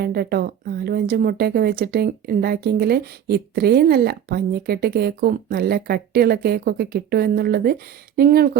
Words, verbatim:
വേണ്ട കേട്ടോ. നാലും അഞ്ചും മുട്ടയൊക്കെ വെച്ചിട്ട് ഉണ്ടാക്കിയെങ്കിൽ ഇത്രയും നല്ല പഞ്ഞിക്കെട്ട് കേക്കും നല്ല കട്ടിയുള്ള കേക്കൊക്കെ കിട്ടുമെന്നുള്ളത് നിങ്ങൾക്ക്